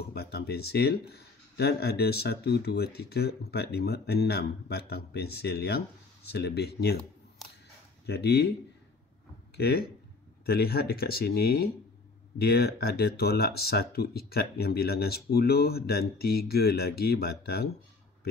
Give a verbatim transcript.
batang pensil dan ada satu, dua, tiga, empat, lima, enam batang pensil yang selebihnya. Jadi, okay, terlihat dekat sini, dia ada tolak satu ikat yang bilangan sepuluh dan tiga lagi batang